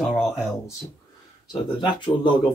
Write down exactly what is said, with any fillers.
are our L's. So the natural log of